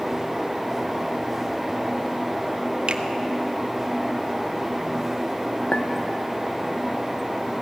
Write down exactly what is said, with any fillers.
(no speech)